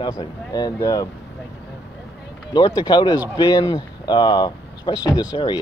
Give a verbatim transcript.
Nothing. And uh, North Dakota has been, uh, especially this area,